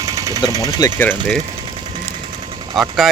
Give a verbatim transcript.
ఇద్దరు మనుషులు ఎక్కారండి. అక్క